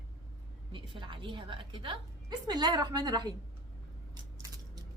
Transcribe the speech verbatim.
نقفل عليها بقى كده. بسم الله الرحمن الرحيم.